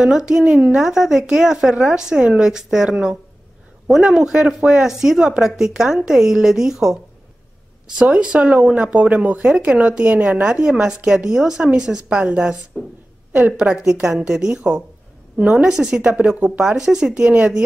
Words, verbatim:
No tiene nada de qué aferrarse en lo externo. Una mujer fue asidua practicante y le dijo: «Soy solo una pobre mujer que no tiene a nadie más que a Dios a mis espaldas». El practicante dijo: «No necesita preocuparse si tiene a Dios